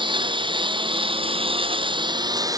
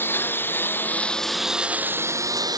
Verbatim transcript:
(no speech)